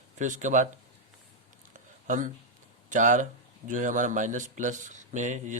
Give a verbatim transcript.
फिर उसके बाद हम चार जो है हमारा माइनस प्लस में ये